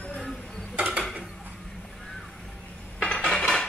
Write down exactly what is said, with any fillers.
(no speech)